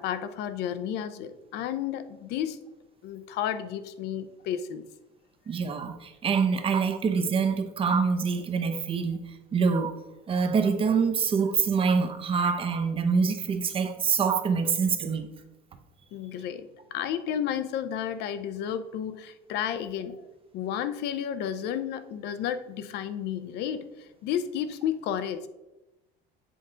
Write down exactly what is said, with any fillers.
part of our journey as well. And this mm, thought gives me patience. Yeah, and I like to listen to calm music when I feel low. Uh, the rhythm suits my heart, and the music feels like soft medicines to me. Great. I tell myself that I deserve to try again. One failure doesn't does not define me, right? This gives me courage.